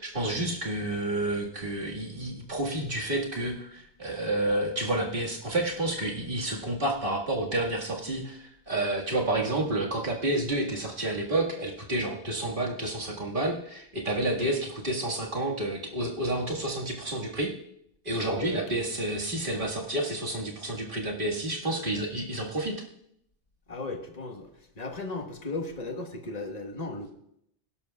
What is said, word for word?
Je pense juste que, que il il profite du fait que euh, tu vois la P S. En fait, je pense qu'il il se compare par rapport aux dernières sorties. Euh, tu vois, par exemple, quand la P S deux était sortie à l'époque, elle coûtait genre deux cents balles, deux cent cinquante balles, et t'avais la D S qui coûtait cent cinquante, euh, aux, aux alentours de soixante-dix pour cent du prix. Et aujourd'hui, la P S six, elle va sortir, c'est soixante-dix pour cent du prix de la P S six. Je pense qu'ils ils ils en profitent. Ah ouais, tu penses. Mais après, non, parce que là où je suis pas d'accord, c'est que la, la- non, le